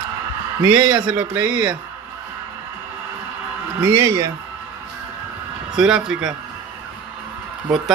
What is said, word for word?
Ni ella se lo creía. Ni ella. Sudáfrica. Botar